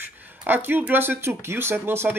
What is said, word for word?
Aqui o Dressed to Kill, certo? Lançado